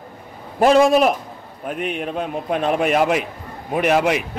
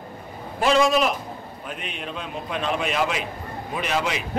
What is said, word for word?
మూడు వందలు పది ఇరవై ముప్పై నలభై యాభై మూడు యాభై